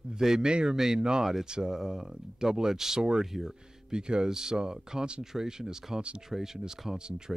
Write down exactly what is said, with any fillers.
they may or may not. It's a, a double-edged sword here, because uh, concentration is concentration is concentration.